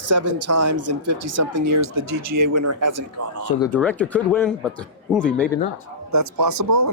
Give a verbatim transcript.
Seven times in fifty-something years, the D G A winner hasn't gone on. So the director could win, but the movie maybe not. That's possible.